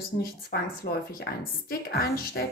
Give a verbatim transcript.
nicht zwangsläufig einen Stick einstecken.